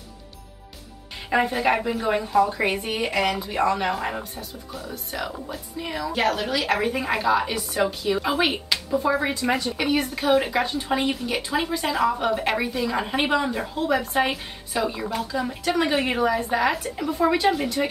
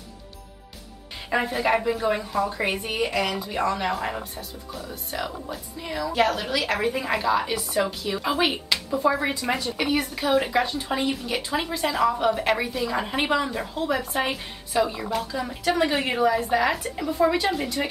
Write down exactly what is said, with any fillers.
And I feel like I've been going haul crazy, and we all know I'm obsessed with clothes, so what's new? Yeah, literally everything I got is so cute. Oh wait, before I forget to mention, if you use the code Gretchen twenty, you can get twenty percent off of everything on Honeybum, their whole website, so you're welcome. Definitely go utilize that. And before we jump into it,